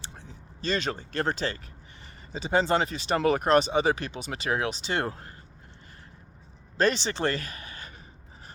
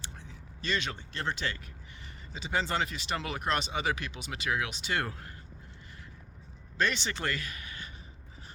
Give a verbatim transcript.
Usually, give or take. It depends on if you stumble across other people's materials too. Basically,